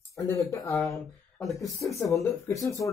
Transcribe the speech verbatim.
அந்த வெக்டர் அந்த கிறிஸ்டல்ஸை வந்து கிறிஸ்டல்ஸோட